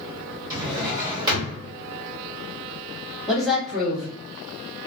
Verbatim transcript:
What does that prove?